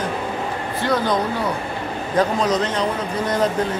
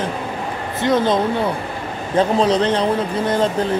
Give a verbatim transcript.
¿Sí o no? Uno, ya como lo ven a uno que uno de las del